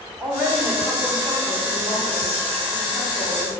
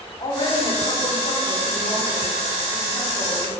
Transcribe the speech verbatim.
Already a couple of subjects in Baltic and Czech